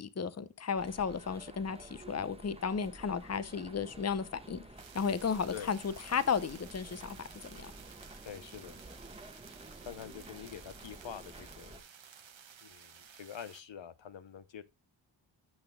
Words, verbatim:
一个很开玩笑的方式跟他提出来，我可以当面看到他是一个什么样的反应，然后也更好的看出他到底一个真实想法是怎么样的。哎，是的，看看就是你给他递话的这个嗯这个暗示啊，他能不能接